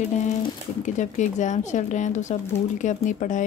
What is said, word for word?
हैं, इनके जबकि एग्ज़ाम चल रहे हैं तो सब भूल के अपनी पढ़ाई